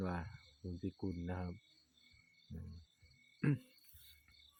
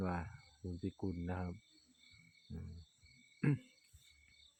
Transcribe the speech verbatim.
ว่าคุณพิกุลนะครับ